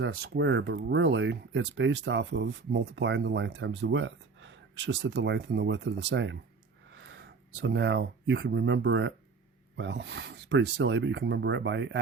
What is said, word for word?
that square, but really it's based off of multiplying the length times the width. It's just that the length and the width are the same. So now you can remember it, well, it's pretty silly, but you can remember it by